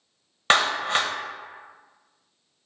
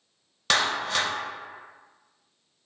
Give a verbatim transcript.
(no speech)